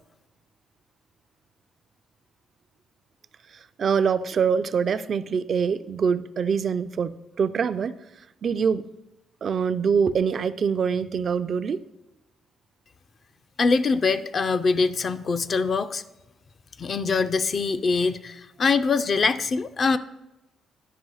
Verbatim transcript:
Uh, lobster also definitely a good reason for to travel. Did you uh, do any hiking or anything outdoorly? A little bit, uh, we did some coastal walks, enjoyed the sea air. Uh, it was relaxing. Uh,